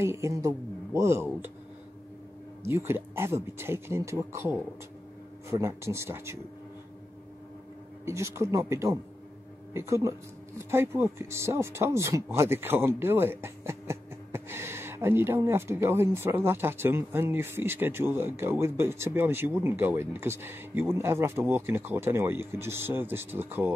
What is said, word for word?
in the world you could ever be taken into a court for an acting statute. It just could not be done. It could not. The paperwork itself tells them why they can't do it. And you'd only have to go in and throw that at them, and your fee schedule that would go with. But to be honest, you wouldn't go in, because you wouldn't ever have to walk in a court anyway. You could just serve this to the court.